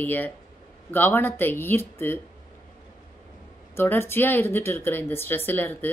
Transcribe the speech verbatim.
கவனத்தை ஈர்த்து தொடர்ச்சியாக இருந்துட்டு இருக்கிற இந்த ஸ்ட்ரெஸ்ஸில் இருந்து